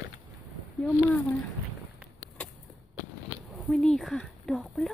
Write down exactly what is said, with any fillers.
เยอะมากนะวินี่ค่ะดอกไปแล้ว